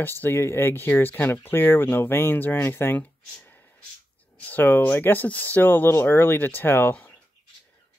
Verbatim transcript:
The rest of the egg here is kind of clear with no veins or anything. So I guess it's still a little early to tell.